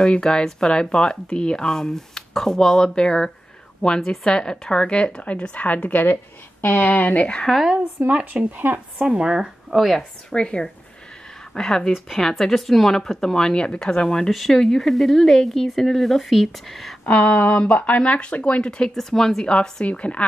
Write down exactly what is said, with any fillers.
you guys, but I bought the um, koala bear onesie set at Target. I just had to get it, and it has matching pants somewhere. Oh yes, right here. I have these pants. I just didn't want to put them on yet because I wanted to show you her little leggies and her little feet. Um, but I'm actually going to take this onesie off so you can